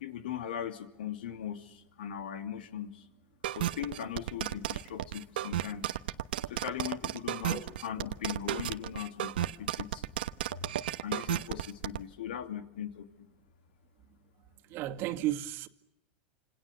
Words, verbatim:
if we don't allow it to consume us and our emotions. But pain can also be destructive sometimes, especially when people don't know how to handle pain or when they don't know how to interpret it and use it positively. So that's my point of view. Yeah, thank you so